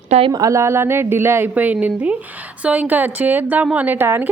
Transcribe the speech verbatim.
Time అలా అలానే delay అయిపోయింది. సో ఇంకా చేద్దాము అనే టైంకి